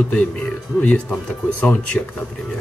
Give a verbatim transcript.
что-то имеют. Ну, есть там такой саундчек, например.